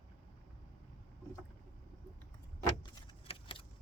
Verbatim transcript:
(no speech)